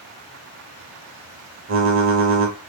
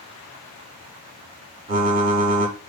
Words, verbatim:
(no speech)